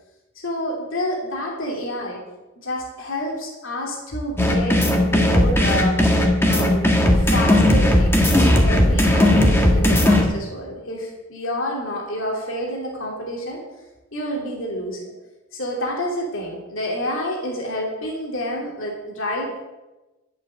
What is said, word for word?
So the that the A I just helps us to get more uh, um, faster things when we compete in the fastest world. If we are not, you are failed in the competition, you will be the loser. So that is the thing. The A I is helping them with right